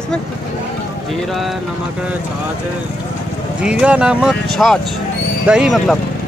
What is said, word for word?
जीरा नमक छाछ, जीरा नमक छाछ, दही मतलब